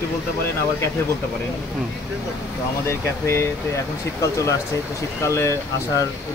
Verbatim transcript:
বলতে পারেন, আবার ক্যাফে বলতে পারেন। তো আমাদের ক্যাফেতে এখন শীতকাল চলে আসছে, তো শীতকালে আসার